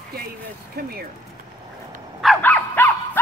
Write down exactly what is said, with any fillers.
Davis, come here.